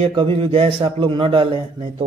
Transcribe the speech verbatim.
ये कभी भी गैस आप लोग न डालें, नहीं तो